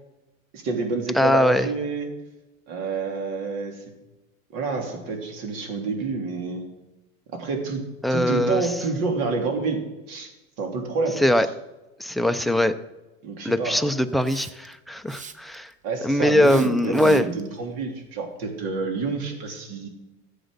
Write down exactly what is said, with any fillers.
Est-ce qu'il y a des bonnes écoles à Ah ouais. Angers? Heu, c'est voilà, ça peut être une solution au début, mais après tout tout tout Heu, tend c toujours vers les grandes villes. C'est un peu le problème. c'est vrai. C'est vrai, c'est vrai. Donc je sais La puissance pas. de Paris. Ouais, c'est ça, Mais, mais même hem, même dans ouais. d'autres grandes villes, tu genre peut-être, heu, Lyon, je sais pas si